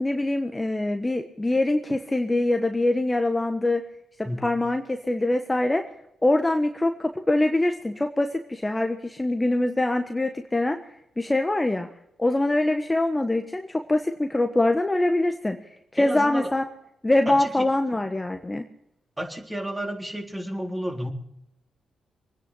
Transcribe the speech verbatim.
Ne bileyim, eee, bir bir yerin kesildiği ya da bir yerin yaralandığı, işte, Hı hı. parmağın kesildi vs. oradan mikrop kapıp ölebilirsin. Çok basit bir şey. Hâlbuki şimdi günümüzde antibiyotik denen bir şey var ya, o zaman öyle bir şey olmadığı için çok basit mikroplardan ölebilirsin. En Keza azından mesela veba açık i falan var yani. Açık yaralara bir şey çözümü bulurdum.